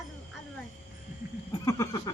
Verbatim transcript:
Otherwise.